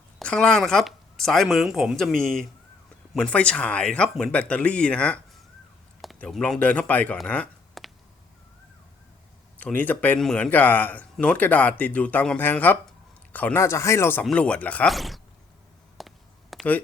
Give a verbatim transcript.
ข้างล่างนะครับซ้ายมือของผมจะมีเหมือนไฟฉายครับเหมือนแบตเตอรี่นะฮะเดี๋ยวผมลองเดินเข้าไปก่อนนะฮะตรงนี้จะเป็นเหมือนกับโน้ตกระดาษติดอยู่ตามกำแพงครับเขาน่าจะให้เราสำรวจแหละครับเฮ้ย